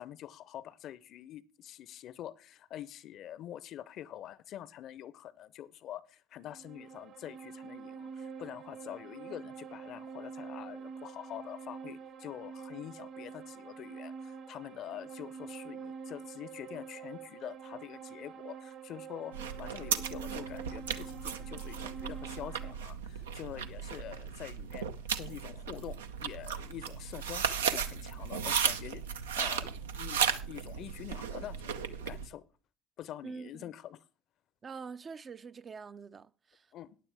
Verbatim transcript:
咱们就好好把这一局一起协作，呃，一起默契的配合完，这样才能有可能就是说很大胜率上这一局才能赢。不然的话，只要有一个人去摆烂或者在啊不好好的发挥，就很影响别的几个队员他们的就是说输赢，这直接决定了全局的他的一个结果。所以说玩这个游戏，我就感觉不仅仅就是一种娱乐和消遣嘛。就也是在里面，就是一种互动，也一种社交是很强的，我感觉呃一一种一举两得的感受，不知道你认可吗？啊、呃，确实是这个样子的。嗯。